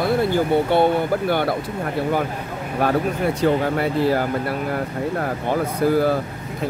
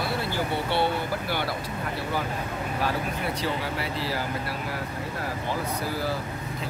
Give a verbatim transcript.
Rất là nhiều bồ câu bất ngờ đậu trước nhà trường luôn. Và đúng là chiều ngày hôm nay thì mình đang thấy là có luật sư Thành